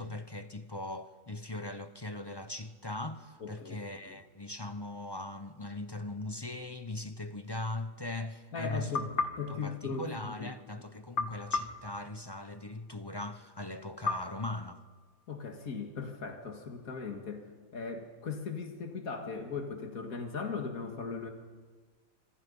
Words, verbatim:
perché è tipo il fiore all'occhiello della città, Ok. perché diciamo ha all'interno musei, visite guidate, è Eh, uno sì, spazio è molto più... particolare, dato che comunque la città risale addirittura all'epoca romana. Ok, sì, perfetto, assolutamente. Eh, queste visite guidate voi potete organizzarlo o dobbiamo farlo noi?